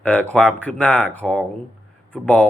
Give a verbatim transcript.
เอ่อความคืบหน้าของฟุตบอล